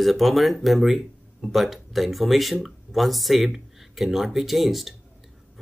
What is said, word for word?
is a permanent memory, but the information once saved cannot be changed.